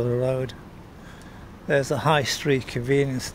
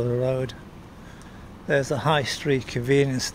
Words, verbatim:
The road. There's the High Street convenience